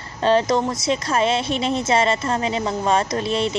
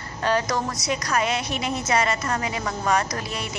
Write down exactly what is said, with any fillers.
तो मुझसे खाया ही नहीं जा रहा था। मैंने मंगवा तो लिया ही।